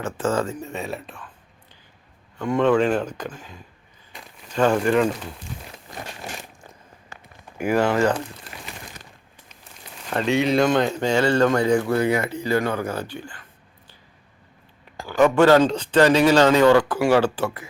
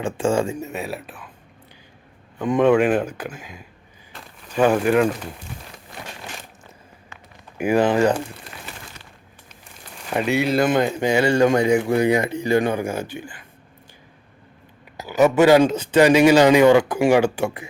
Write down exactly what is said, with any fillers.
അടുത്തത് അതിൻ്റെ മേലെ കേട്ടോ. നമ്മളെവിടെയാണ് കിടക്കണേ? ചാർജറുണ്ടോ? ഇതാണ് ചാർജർ. അടിയില്ലോ മേലെല്ലോ മര്യാദക്ക് അടിയില്ലോ ഉറങ്ങാൻ പറ്റില്ല. അപ്പോൾ ഒരു അണ്ടർസ്റ്റാൻഡിങ്ങിലാണ് ഈ ഉറക്കവും കടത്തൊക്കെ.